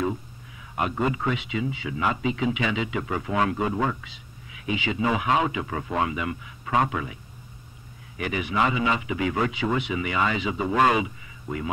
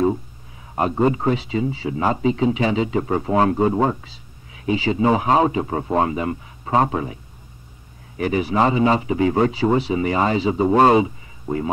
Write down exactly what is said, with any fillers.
A good Christian should not be contented to perform good works. He should know how to perform them properly. It is not enough to be virtuous in the eyes of the world. We must